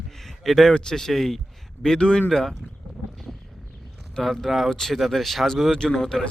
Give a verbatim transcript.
এটাই হচ্ছে সেই বেদুইনরা, তারা হচ্ছে তাদের সাজগোজের জন্য তারা